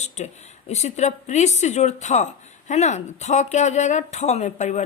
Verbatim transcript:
इसी तरह पृष्ठ जोड़ थ है ना, थ क्या हो जाएगा, ठ में परिवर्तन